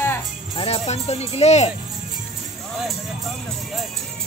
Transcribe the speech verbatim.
अरे अपन तो निकले।